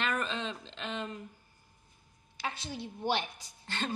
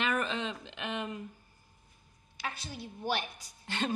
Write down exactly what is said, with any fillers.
Narrow, uh, um... Actually, what?